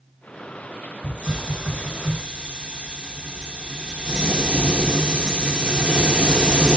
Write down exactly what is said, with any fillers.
(no speech)